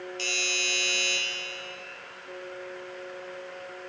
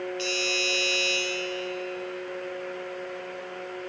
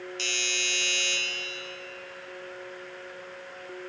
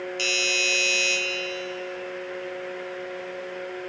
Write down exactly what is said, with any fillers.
(no speech)